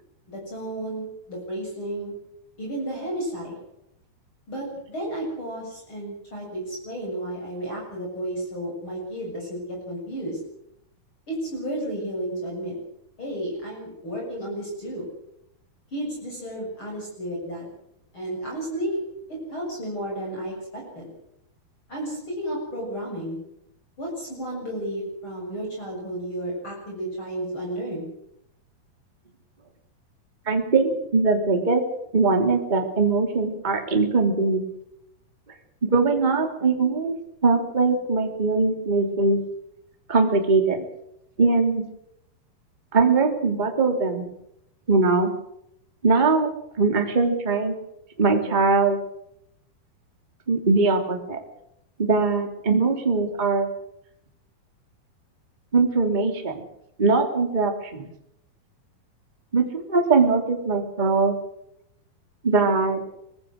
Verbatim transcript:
the tone, the phrasing, even the heavy sigh. But then I pause and try to explain why I reacted that way so my kid doesn't get confused. It's weirdly healing to admit, hey, I'm working on this too. Kids deserve honesty like that. And honestly, it helps me more than I expected. I'm speaking of programming. What's one belief from your childhood you're actively trying to unlearn? I think the biggest one is that emotions are inconvenient. Growing up, I always felt like my feelings were just complicated. And I learned to bottle them, you know. Now I'm actually trying my child the opposite. That emotions are information, not interruptions. But sometimes I notice myself that